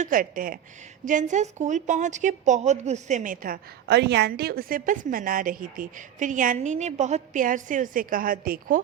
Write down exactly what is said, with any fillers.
करते हैं। जंसा स्कूल पहुंच के बहुत गुस्से में था और यान्नी उसे बस मना रही थी। फिर यान्नी ने बहुत प्यार से उसे कहा, देखो